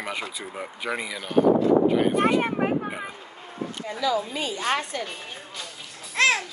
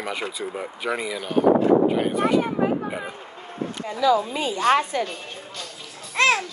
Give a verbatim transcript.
my shirt too, but Journey and um, Journey and Sasha better. Yeah, no, me. I said it.